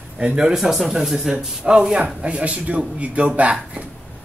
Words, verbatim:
And notice how sometimes they said, oh yeah, I, I should do it, you go back.